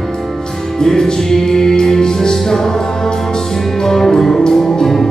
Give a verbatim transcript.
If Jesus comes tomorrow,